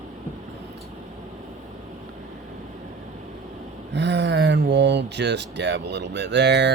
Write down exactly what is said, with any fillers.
And we'll just dab a little bit there.